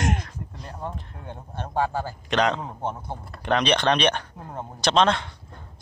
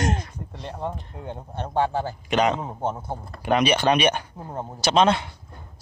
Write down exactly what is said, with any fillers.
cái đám cái đám dịa cái đám dịa chấp bắt đó